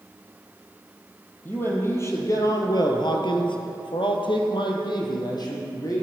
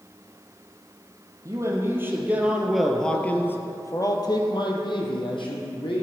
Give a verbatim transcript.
You and me should get on well, Hawkins, for I'll take my Davy as she raised